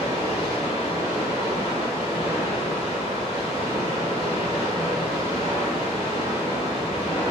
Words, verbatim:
(no speech)